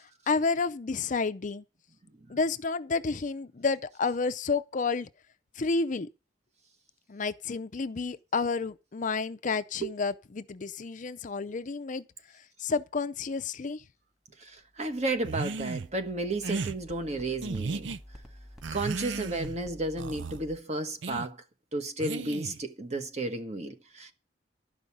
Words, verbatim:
aware of deciding, does not that hint that our so called free will might simply be our mind catching up with decisions already made subconsciously? I've read about that, but milliseconds don't erase meaning. Conscious awareness doesn't need to be the first spark to still be st- the steering wheel.